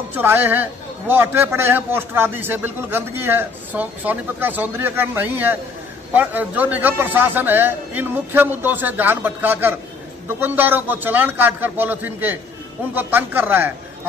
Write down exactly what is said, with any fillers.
चौराहे हैं वो अटे पड़े हैं पोस्टर आदि से, बिल्कुल गंदगी है, सो, सोनीपत का सौंदर्यीकरण नहीं है। पर जो निगम प्रशासन है इन मुख्य मुद्दों से ध्यान भटकाकर दुकानदारों को चालान काटकर पॉलिथीन के उनको तंग कर रहा है।